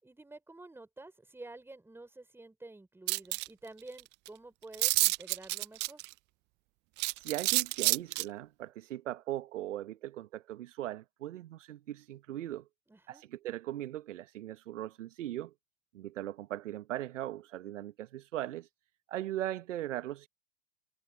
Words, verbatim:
Y dime, ¿cómo notas si alguien no se siente incluido? Y también, ¿cómo puedes integrarlo mejor? Si alguien se aísla, participa poco o evita el contacto visual, puede no sentirse incluido. Ajá. Así que te recomiendo que le asignes un rol sencillo, invítalo a compartir en pareja o usar dinámicas visuales, ayuda a integrarlo